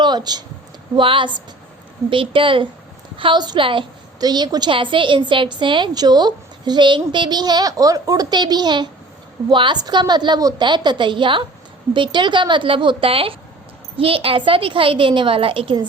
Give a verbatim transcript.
cockroach, wasp, beetle, housefly। तो ये कुछ ऐसे इंसेक्ट्स हैं जो रेंगते भी हैं और उड़ते भी हैं। वास्प का मतलब होता है ततैया, बिटल का मतलब होता है ये ऐसा दिखाई देने वाला एक